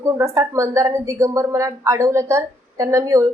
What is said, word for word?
कोण रस्त्यात मंदार आणि दिगंबर मला अडवलं तर त्यांना मी